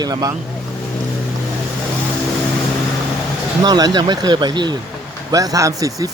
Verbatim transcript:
ละมั้งนอกนั้นยังไม่เคยไปที่อื่นแวะทานสิทธิ